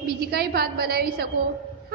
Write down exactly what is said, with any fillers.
બીજી કઈ ભાત બનાવી શકો?